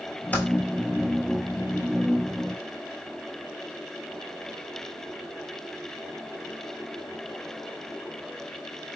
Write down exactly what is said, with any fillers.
(no speech)